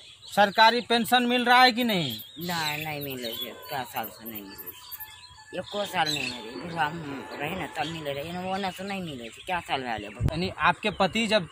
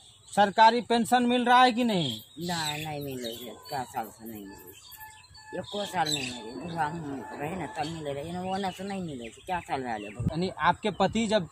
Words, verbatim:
सरकारी पेंशन मिल रहा है कि नहीं? नहीं नहीं मिले, क्या साल से नहीं मिले, एको साल नहीं मिले। हम रहे ना तब मिले रहे, वो ना तो नहीं मिले, क्या साल वाले। यानी आपके पति जब